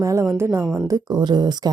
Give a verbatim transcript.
மேலே வந்து நான் வந்து ஒரு ஸ்கே